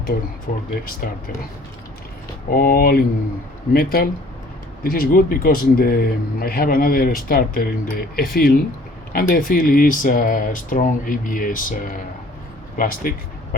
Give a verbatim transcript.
for the starter, all in metal. This is good because in the I have another starter in the Efil, and the Efil is uh, strong A B S uh, plastic.